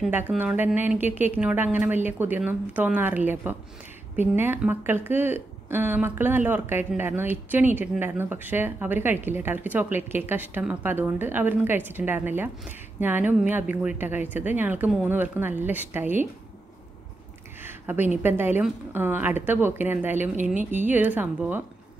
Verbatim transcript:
ഉണ്ടാക്കുന്നതുകൊണ്ട് തന്നെ എനിക്ക് കേക്കിനോട് അങ്ങനെ വലിയ കൊതിയൊന്നും തോന്നാറില്ല. അപ്പോൾ പിന്നെ മക്കൾക്ക് മക്കൾ നല്ല ഉറക്കമായിട്ടുണ്ടായിരുന്നു, ഇച്ചു എണീറ്റിട്ടുണ്ടായിരുന്നു. പക്ഷേ അവർ കഴിക്കില്ല കേട്ടോ, അവർക്ക് ചോക്ലേറ്റ് കേക്കാണ് ഇഷ്ടം. അപ്പോൾ അതുകൊണ്ട് അവരൊന്നും കഴിച്ചിട്ടുണ്ടായിരുന്നില്ല. ഞാനും ഉമ്മയും അബിയും കൂടിയിട്ടാണ് കഴിച്ചത്. ഞങ്ങൾക്ക് മൂന്ന് പേർക്കും നല്ല ഇഷ്ടമായി. അപ്പോൾ ഇനിയിപ്പോൾ എന്തായാലും അടുത്ത പോക്കിന് എന്തായാലും ഇനി ഈ ഒരു സംഭവം